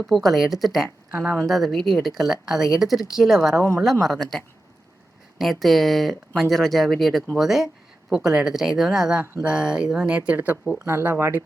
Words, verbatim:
பூக்களை எடுத்துட்டேன். ஆனால் வந்து அதை வீடியோ எடுக்கலை. அதை எடுத்துகிட்டு கீழே வரவும் இல்லை, மறந்துட்டேன். நேற்று மஞ்சள் ரோஜா வீடியோ எடுக்கும்போதே பூக்களை எடுத்துட்டேன். இது வந்து அதான் இந்த இது வந்து நேற்று எடுத்த பூ நல்லா வாடி